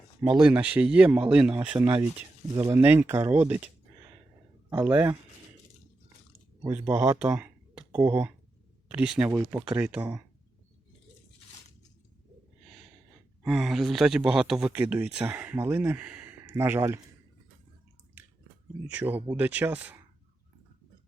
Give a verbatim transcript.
Малина ще є, малина ось навіть зелененька, родить. Але ось багато такого пліснявою покритого. В результаті багато викидується малини, на жаль. Нічого, буде час.